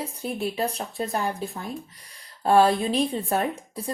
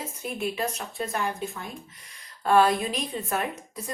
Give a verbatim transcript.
three data structures I have defined. Uh, unique result. This is